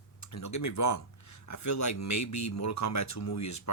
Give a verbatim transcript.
And don't get me wrong, I feel like maybe Mortal Kombat two movie is